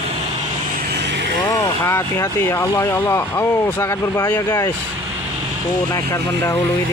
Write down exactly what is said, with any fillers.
Oh, hati-hati ya Allah ya Allah. Oh, sangat berbahaya guys. Oh, nekat mendahului ini.